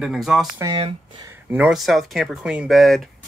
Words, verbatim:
an exhaust fan, north-south camper queen bed,